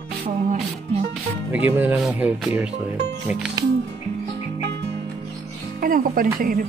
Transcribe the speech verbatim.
Oo nga. Yeah. Lagyan mo na lang ng healthier soil mix. Hmm. Kailangan ko pa rin siya i-repair.